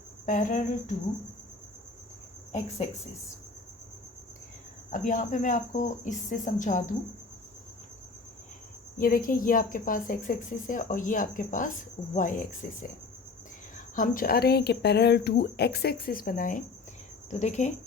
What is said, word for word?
Parallel to x axis. अब यहाँ पे मैं आपको इससे समझा दूँ। ये देखिए, ये आपके पास एक्स एक्सिस है और ये आपके पास वाई एक्सिस है। हम चाह रहे हैं कि पैरेलल टू एक्स एक्सिस बनाएं। तो देखें,